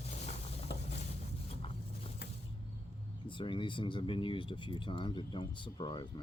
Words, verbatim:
Considering these things have been used a few times, it don't surprise me.